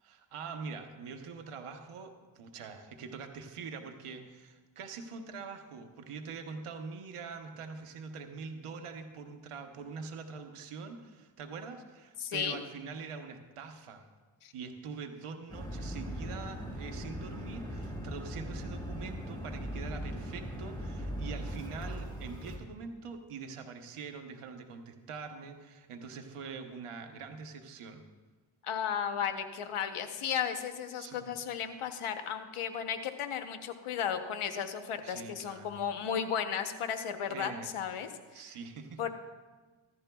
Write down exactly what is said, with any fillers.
Ah, mira, mi último trabajo, pucha, es que tocaste fibra porque casi fue un trabajo, porque yo te había contado, mira, me estaban ofreciendo tres mil dólares por un tra- por una sola traducción, ¿te acuerdas? Pero al Sí. final era una estafa y estuve dos noches seguidas eh, sin dormir traduciendo ese documento para que quedara perfecto y al final envié el documento y desaparecieron, dejaron de contestarme, entonces fue una gran decepción. Ah, vale, qué rabia. Sí, a veces esas Sí, cosas suelen pasar, aunque bueno, hay que tener mucho cuidado con esas ofertas que sí, son claro. como muy buenas para ser verdad, Eh, ¿sabes? sí.